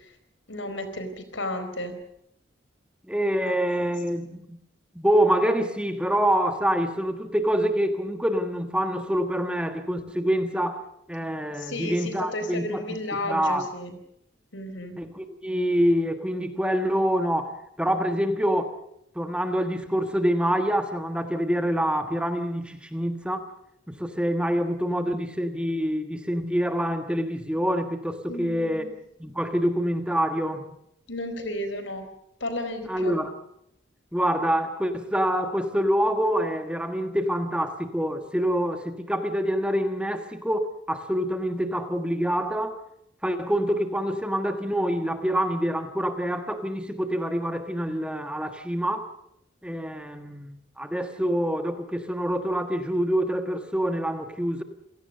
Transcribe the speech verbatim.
Non mette il piccante. Eh, boh, magari sì, però sai, sono tutte cose che comunque non, non fanno solo per me, di conseguenza eh, Sì, sì, diventa, potresti avere diventa un villaggio, complicato. sì. E Mhm. quindi, e quindi quello no. Però, per esempio, tornando al discorso dei Maya, siamo andati a vedere la piramide di Chichén Itzá. Non so se hai mai avuto modo di, se- di- di sentirla in televisione piuttosto Mm, che in qualche documentario. non credo, no. Parlamene di più. Allora, guarda, questa- questo luogo è veramente fantastico. Se, lo- se ti capita di andare in Messico, assolutamente tappa obbligata. Fai conto che quando siamo andati noi la piramide era ancora aperta, quindi si poteva arrivare fino al- alla cima. Ehm, adesso, dopo che sono rotolate giù due o tre persone, l'hanno chiusa